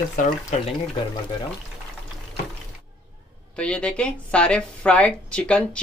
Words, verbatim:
सर्व कर लेंगे गर्मा गर्म। तो ये देखें सारे फ्राइड चिकन